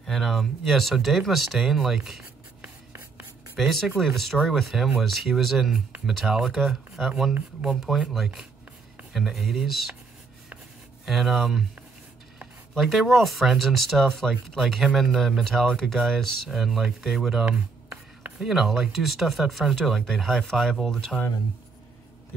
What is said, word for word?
And um, yeah, so Dave Mustaine, like, basically the story with him was he was in Metallica at one one point, like in the eighties. And um, like they were all friends and stuff, like like him and the Metallica guys, and like they would um, you know, like do stuff that friends do, like they'd high five all the time and